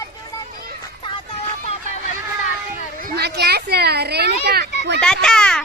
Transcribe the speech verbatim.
మా క్లాస్ రేణుక